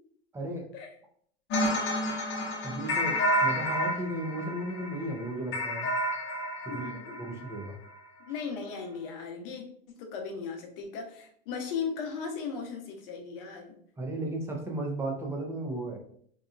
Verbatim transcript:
अरे ये तो मैं कहा कि इमोशन मूवी में नहीं है, मुझे लगता है वो कुछ नहीं होगा। नहीं नहीं आएंगे यार, ये चीज़ तो कभी नहीं आ सकती का। मशीन कहाँ से इमोशन सीख जाएगी यार। अरे लेकिन सबसे मस्त बात तो पता तुम्हें वो है